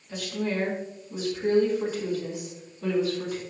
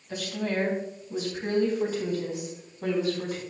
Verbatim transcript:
Kashmir was purely fortuitous, but it was fortuitous.